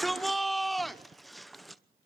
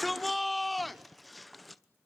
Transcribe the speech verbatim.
Come on!